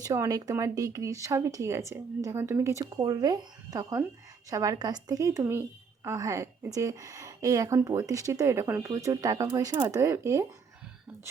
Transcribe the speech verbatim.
অনেক, তোমার ডিগ্রি সবই ঠিক আছে, যখন তুমি কিছু করবে তখন সবার কাছ থেকেই তুমি হ্যাঁ যে এই এখন প্রতিষ্ঠিত, এটা এখন প্রচুর টাকা পয়সা, অতএব এ